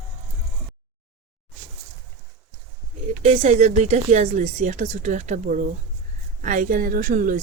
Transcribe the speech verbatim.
এই সাইজের দুইটা পেঁয়াজ লইছি, একটা ছোট একটা বড়। আর এখানে রসুন লইছি।